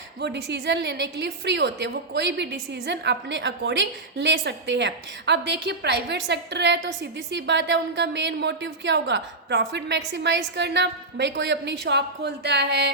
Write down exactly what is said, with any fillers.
वो डिसीज़न लेने के लिए फ्री होते हैं, वो कोई भी डिसीज़न अपने अकॉर्डिंग ले सकते हैं। अब देखिए प्राइवेट सेक्टर है तो सीधी सी बात है उनका मेन मोटिव क्या होगा, प्रॉफिट मैक्सिमाइज करना। भाई कोई अपनी शॉप खोलता है